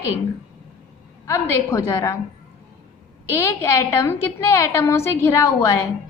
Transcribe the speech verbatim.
अब देखो जरा, एक एटम कितने एटमों से घिरा हुआ है?